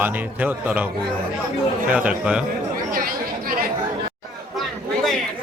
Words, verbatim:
많이 되었다라고 해야 될까요?